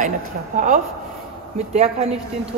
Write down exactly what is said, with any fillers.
Eine Klappe auf, mit der kann ich den